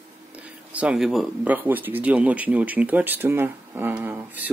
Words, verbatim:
Сам виброхвостик сделан очень и очень качественно. Все